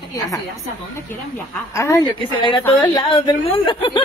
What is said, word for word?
Y así, hacia dónde quieren viajar. Ah, yo quisiera ir a todos lados del mundo.